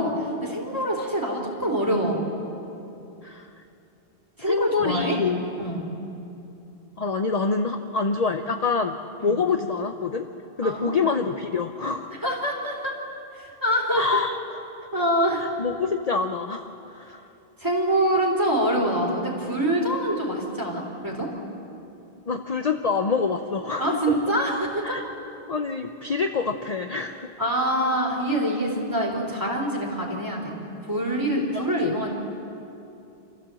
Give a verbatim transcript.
근데 생돌은 사실 나도 조금 어려워. 생돌 좋아해? 응. 아 아니 나는 하, 안 좋아해. 약간 먹어보지도 않았거든? 근데 아. 보기만 해도 비려. 아. 먹고 싶지 않아. 생굴은 좀 어려워 나도. 근데 굴전은 좀 맛있지 않아? 그래도? 나 굴전도 안 먹어봤어. 아 진짜? 아니 비릴 것 같아. 아 이게 이게 진짜 이건 잘하는 집에 가긴 해야 돼. 굴을 굴을 이용한